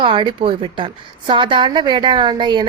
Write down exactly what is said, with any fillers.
ஆடி போய்விட்டான். சாதாரண வேடனான என